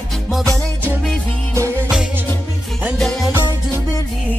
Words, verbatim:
Mother Nature reveal it, and I am going to believe.